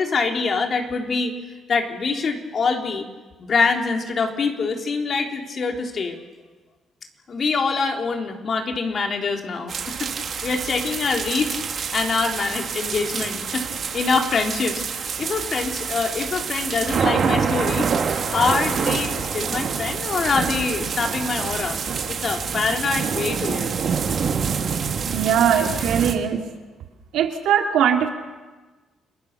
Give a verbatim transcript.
This idea that would be that we should all be brands instead of people seem like it's here to stay. We all are own marketing managers now. We are checking our reach and our managed engagement in our friendships. If a friend, uh, if a friend doesn't like my stories, are they still my friend or are they sapping my aura? It's a paranoid way to live. Yeah, it really is. It's the quantif-